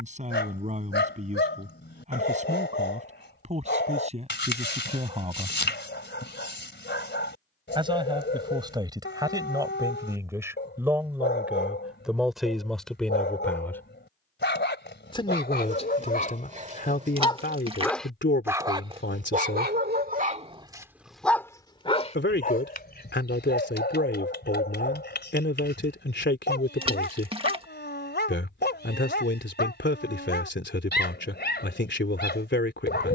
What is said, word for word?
sail and row must be useful, and for small craft, Port Spitia is a secure harbour. As I have before stated, had it not been for the English, long, long ago, the Maltese must have been overpowered. Tell me a word, dearest Emma, how the invaluable, adorable Queen finds herself. A very good, and I dare say brave, old man, enervated and shaking with the palsy. Go, and as the wind has been perfectly fair since her departure, I think she will have a very quick passage.